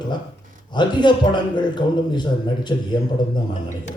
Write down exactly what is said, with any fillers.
அதிக படங்கள் கவுண்டமணி சார் நடித்தது என் படம் தான் நான் நினைக்கிறேன்.